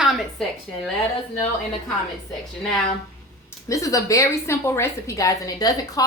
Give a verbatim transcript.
comment section. Let us know in the comment section. Now, this is a very simple recipe, guys, and it doesn't cost